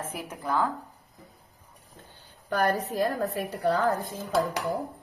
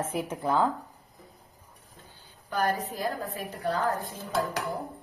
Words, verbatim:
சேர்த்துக்கலாம். இப்போ அரிசியை நம்ம சேர்த்துக்கலாம். அரிசியும் பருப்பும்